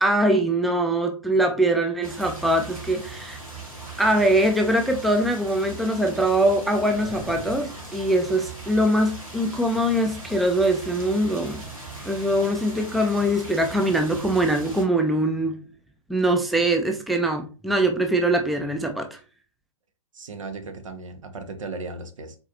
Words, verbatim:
Ay, no, la piedra en el zapato, es que, a ver, yo creo que todos en algún momento nos ha entrado agua en los zapatos y eso es lo más incómodo y asqueroso de este mundo. Eso uno siente como si estuviera caminando como en algo, como en un, no sé, es que no, no, yo prefiero la piedra en el zapato. Sí, no, yo creo que también. Aparte te olerían los pies.